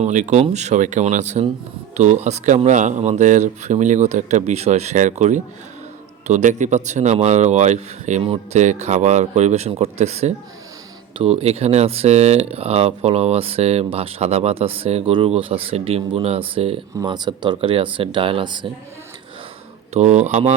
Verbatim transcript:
আসসালামু আলাইকুম, সবাই কেমন আছেন? তো আজকে আমরা আমাদের ফ্যামিলিগত একটা বিষয় শেয়ার করি। তো দেখতে পাচ্ছেন আমার ওয়াইফ এই মুহূর্তে খাবার পরিবেশন করতেছে। তো এখানে আছে পোলাও আছে, সাদা ভাত আছে, গরুর গোশ আছে, ডিম বুনা আছে, মাছের তরকারি আছে, ডাল আছে। তো আমার